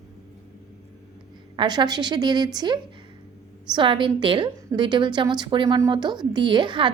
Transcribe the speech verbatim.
আর সবশেষে দিয়ে দিচ্ছি সয়াবিন তেল দুই টেবিল চামচ পরিমাণ মতো, দিয়ে হাত